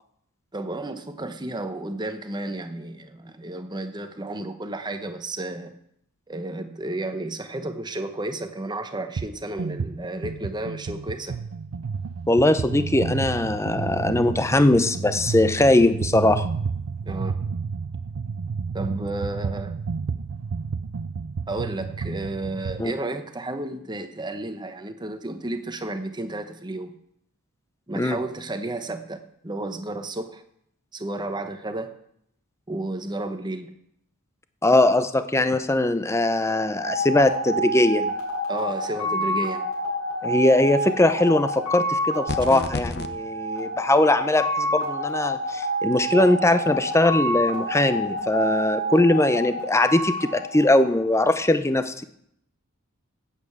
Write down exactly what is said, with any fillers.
طب اه ما تفكر فيها وقدام كمان يعني. ربنا يديلك العمر وكل حاجة، بس آه، آه، يعني صحتك مش تبقى كويسة كمان عشر عشرين سنة من الريتم ده، مش تبقى كويسة. والله يا صديقي، انا انا متحمس بس خايف بصراحة. اه. طب آه، أقول لك آه، إيه رأيك تحاول ت- تقللها؟ يعني أنت دلوقتي قلت لي بتشرب علبتين تلاتة في اليوم، ما مم. تحاول تخليها ثابتة، اللي هو سجارة الصبح، سجارة بعد الغداء، وسجارة بالليل. اه، قصدك يعني مثلا آه، اسيبها تدريجيا. اه سيبها تدريجيا. هي هي فكرة حلوة، انا فكرت في كده بصراحة يعني. بحاول اعملها بحيث برضو ان انا، المشكلة ان انت عارف انا بشتغل محامي، فكل ما يعني قعدتي بتبقى كتير قوي، ما بعرفش الهي نفسي.